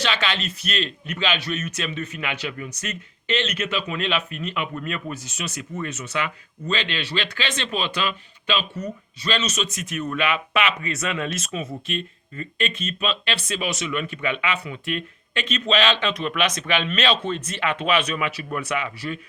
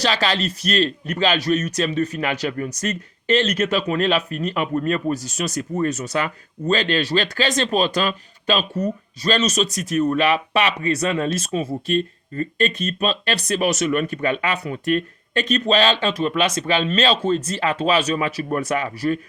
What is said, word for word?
déjà qualifié, il va jouer huitième de finale Champions League et il est connaît la fini en première position, c'est pour raison ça. Ouais, des joueurs très importants tant coup joueur nous saute cité là pas présent dans liste convoquée équipe F C Barcelone qui va affronter équipe Royal Antwerp là c'est pour le mercredi à trois heures match football ça a joué